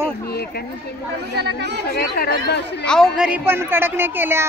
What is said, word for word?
अहो घरी पण कडकण्या केल्या.